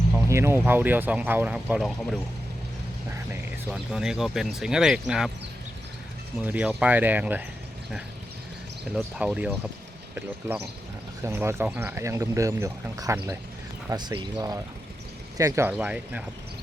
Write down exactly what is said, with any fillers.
ของฮีโน่เผาเดียวสองเผานะครับก็ลองเข้ามาดูนี่ส่วนตัวนี้ก็เป็นสิงห์เหล็กนะครับมือเดียวป้ายแดงเลยนะเป็นรถเผาเดียวครับเป็นรถล่องเครื่องร้อยเก้าห้ายังเดิมๆอยู่ทั้งคันเลยภาษีก็แจ้งจอดไว้นะครับ